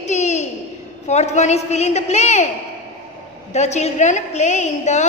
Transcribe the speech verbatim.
Fourth one is fill in the blank. The children play in the